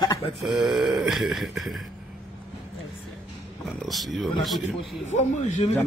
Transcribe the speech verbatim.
Ah non, si, on a